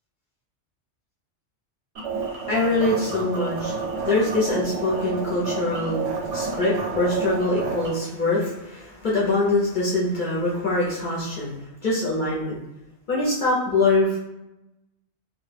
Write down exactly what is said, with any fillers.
I relate so much. There's this unspoken cultural script where struggle equals worth, but abundance doesn't uh, require exhaustion, just alignment. When you stop glorifying